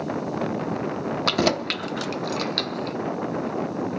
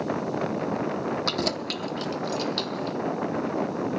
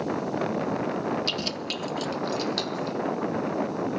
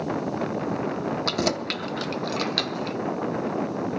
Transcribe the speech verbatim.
(no speech)